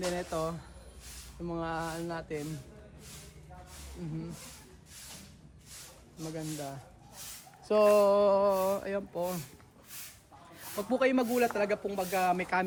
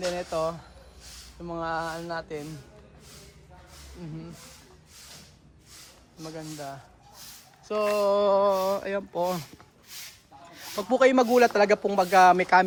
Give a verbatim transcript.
Then ito, yung mga ano natin. Mm-hmm. Maganda. So, ayan po. Pag po kayo magulat talaga pong mag, uh, may camera.